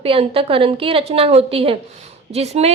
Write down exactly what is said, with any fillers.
पे अंतःकरण की रचना होती है, जिसमें